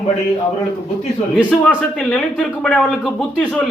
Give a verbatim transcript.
அவர்களுக்கு புத்தி சொல்லி விசுவாசத்தில் நிலைத்திருக்கும்படி அவர்களுக்கு புத்தி சொல்லி